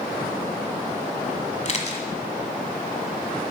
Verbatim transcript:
(no speech)